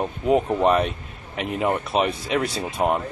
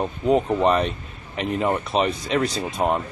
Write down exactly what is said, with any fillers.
walk away and you know it closes every single time.